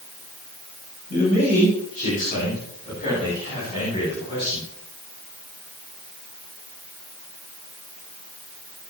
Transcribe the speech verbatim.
"You me?" she exclaimed, apparently half angry at the question.